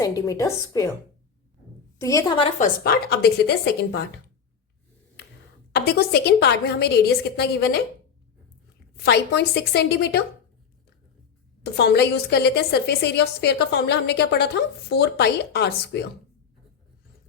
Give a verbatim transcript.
Centimetre square. तो ये था हमारा फर्स्ट पार्ट। अब देख लेते हैं सेकेंड पार्ट। अब देखो सेकेंड पार्ट में हमें रेडियस कितना गिवन है, फाइव पॉइंट सिक्स सेंटीमीटर। तो फॉर्मूला यूज कर लेते हैं। सरफेस एरिया ऑफ स्फीयर का फॉर्मूला हमने क्या पढ़ा था, फोर पाई आर स्क्वायर।